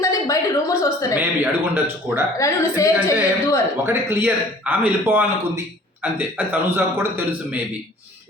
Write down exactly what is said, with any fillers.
బయట రూమర్స్ వస్తున్నాయి, మేబీ అడుగుండొచ్చు కూడా. ఒకటి క్లియర్, ఆమె వెళ్ళిపోవాలనుకుంది అంతే, అది తనుజాకు కూడా తెలుసు మేబీ.